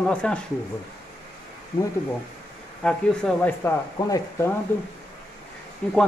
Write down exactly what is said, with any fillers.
Nossa é a chuva. Muito bom. Aqui o celular está conectando. Enquanto